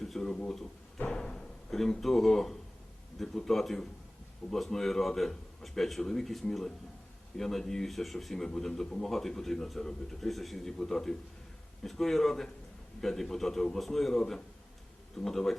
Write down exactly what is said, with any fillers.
цю роботу. Крім того, депутатів обласної ради аж п'ять чоловік і сміли. Я сподіваюся, що всі ми будемо допомагати і потрібно це робити. тридцять шість депутатів міської ради, п'ять депутатів обласної ради. Тому давайте